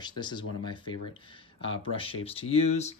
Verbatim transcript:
This is one of my favorite uh, brush shapes to use.